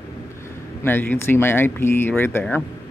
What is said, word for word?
And as you can see, my I P right there.